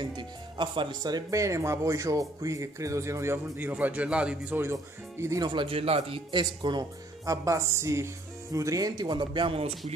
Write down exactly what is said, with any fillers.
a farli stare bene, ma poi ho qui che credo siano dinoflagellati. Di solito i dinoflagellati escono a bassi nutrienti quando abbiamo uno squilibrio